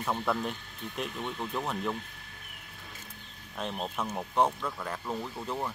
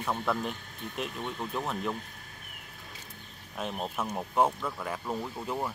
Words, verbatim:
thông tin đi chi tiết cho quý cô chú hình dung. Đây một thân một cốt rất là đẹp luôn quý cô chú ơi.